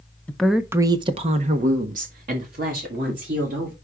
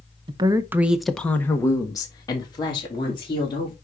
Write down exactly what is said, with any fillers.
The bird breathed upon her wounds, and the flesh at once healed